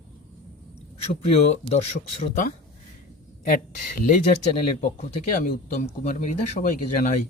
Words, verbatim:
সুপ্রিয় দর্শক শ্রোতা, অ্যাট লেজার চ্যানেলের পক্ষ থেকে আমি উত্তম কুমার মৃধা সবাইকে জানাই